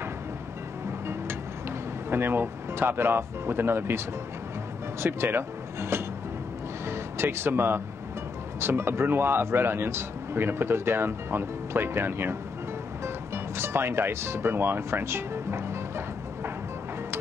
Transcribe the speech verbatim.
And then we'll top it off with another piece of sweet potato. Take some uh, some a brunoise of red onions. We're going to put those down on the plate down here. Fine dice, brunoise in French.